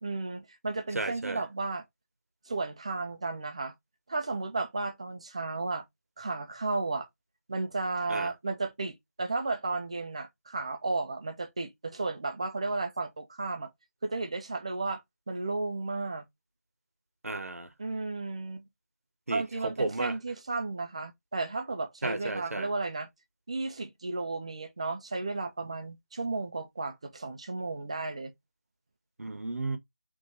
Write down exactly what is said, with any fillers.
อืมมันจะเป็นใช่เส้นที่แบบว่าสวนทางกันน่ะค่ะถ้าสมมุติแบบว่าตอนเช้าอะขาเข้าอะมันจะๆอามันจะติดแต่ถ้าเผื่อตอนเย็นน่ะขาออกอะมันจะติดแต่ส่วนแบบว่าเขาเรียกว่าอะไรฝั่งตรงข้ามอะคือจะเห็นได้ชัดเลยว่ามันโล่งมากอาอืมเอานี่จริงๆมันเป็นของผมอะเส้นที่สั้นนะคะแต่ถ้าเผื่อแบบใช้เวใช่ลาเขาเรียกว่าอะไรๆๆนะยี่สิบกิโลเมตรเนาะใช้เวลาประมาณชั่วโมงกว่าๆเกือบสองชั่วโมงได้เลยอืม